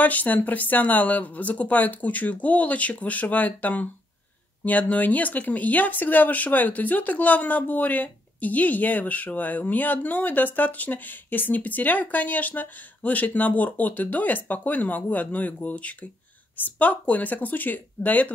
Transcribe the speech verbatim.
наверное, профессионалы закупают кучу иголочек, вышивают там не одной, а несколькими. Я всегда вышиваю. Вот идет игла в наборе, и ей я и вышиваю. У меня одной достаточно, если не потеряю, конечно, вышить набор от и до, я спокойно могу одной иголочкой. Спокойно. Во всяком случае, до этого